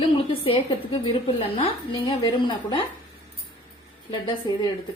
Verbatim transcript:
உங்களுக்கு சேர்க்கறதுக்கு விருப்பம் இல்லைன்னா நீங்க வெறும்னா கூட லட்டா செய்து எடுத்து